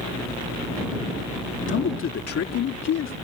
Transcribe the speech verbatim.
Tumble to the trick in your gift.